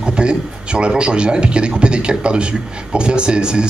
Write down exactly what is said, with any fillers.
coupé sur la planche originale et puis qui a découpé des calques par-dessus pour faire ces, ces